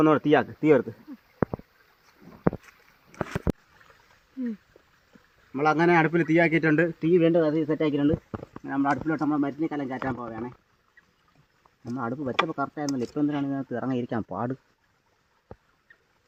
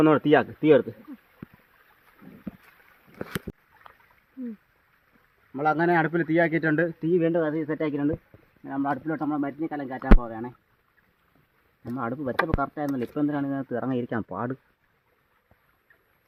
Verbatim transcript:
ನೋಡಿ തീയാക്ക് തീ എടുത്ത് നമ്മൾ അങ്ങനെ അടുപ്പിൽ തീയാക്കിയിട്ടുണ്ട്. തീ വീണ്ടും അത് സെറ്റാക്കിയിട്ടുണ്ട്. നമ്മൾ അടുപ്പിലോട്ട് നമ്മൾ മരുന്നിനെക്കാലം കയറ്റാൻ പോവുകയാണേ. നമ്മൾ അടുപ്പ് വെച്ചപ്പോൾ കറക്റ്റായിരുന്നല്ലോ. ഇപ്പം എന്തിനാണ് ഇതിനകത്ത് ഇറങ്ങിയിരിക്കാൻ പാട്.